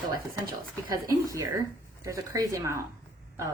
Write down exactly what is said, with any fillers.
the Life Essentials, because in here, there's a crazy amount